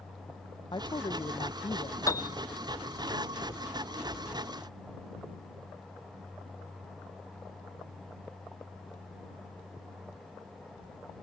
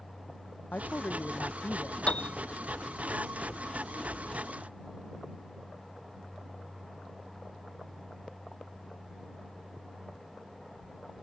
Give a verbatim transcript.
I told her you would not do that.